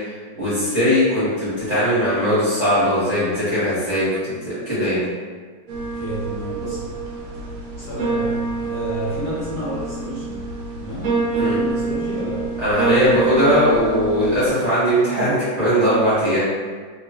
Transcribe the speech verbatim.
وازاي كنت بتتعامل مع المواد الصعبة وازاي بتذاكرها ازاي وكنت بت- كده يعني. اوكي تمام. بص، بس هقول لك حاجه. آه، في ماده اسمها اورال هيستولوجي. تمام، انت بتاخد مم. هيستولوجي ولا لا؟ انا حاليا باخدها وللأسف عندي امتحان كمان اربع ايام.